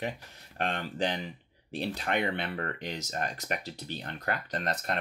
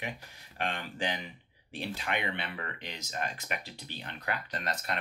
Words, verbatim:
okay, um, then the entire member is uh, expected to be uncracked, and that's kind of